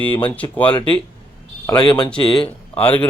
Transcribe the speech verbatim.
ఈ మంచి క్వాలిటీ అలాగే మంచి ఆరోగ్య